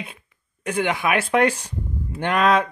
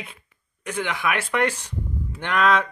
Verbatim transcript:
Is it a high spice? Nah.